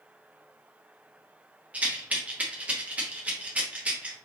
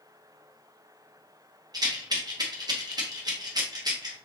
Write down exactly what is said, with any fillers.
(no speech)